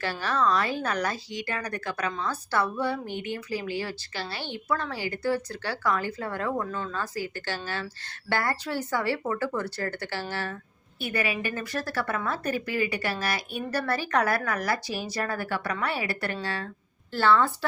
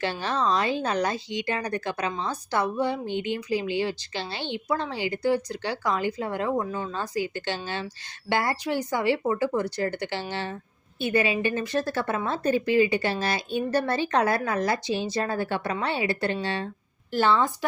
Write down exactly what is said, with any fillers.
ஊற்றிக்கோங்க. ஆயில் நல்லா ஹீட் ஆனதுக்கப்புறமா ஸ்டவ்வை மீடியம் ஃப்ளேம்லேயே வச்சுக்கோங்க. இப்போ நம்ம எடுத்து வச்சுருக்க காலிஃப்ளவரை ஒன்று ஒன்றா சேர்த்துக்கோங்க. பேட்ச் வைஸாகவே போட்டு பொரிச்சு எடுத்துக்கோங்க. இதை ரெண்டு நிமிஷத்துக்கு அப்புறமா திருப்பி விட்டுக்கோங்க. இந்த மாதிரி கலர் நல்லா சேஞ்ச் ஆனதுக்கப்புறமா எடுத்துருங்க. லாஸ்ட்டாக